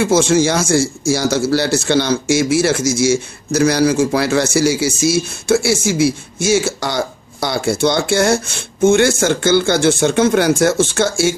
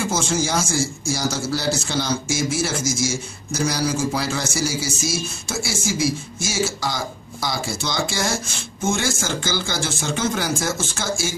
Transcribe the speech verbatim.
Portion यहाँ से यहाँ तक लेट इसका नाम ए बी रख दीजिए, दरमियान में कोई पॉइंट वैसे लेके सी, तो ए सी बी ये एक आर्क है। तो आर्क क्या है? पूरे सर्कल का जो सर्कमफ्रेंस है उसका एक